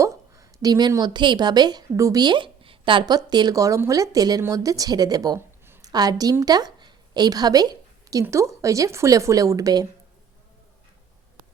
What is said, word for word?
ডিমের মধ্যে এইভাবে ডুবিয়ে তারপর তেল গরম হলে তেলের মধ্যে ছেড়ে দেব। আর ডিমটা এইভাবে কিন্তু ওই যে ফুলে ফুলে উঠবে।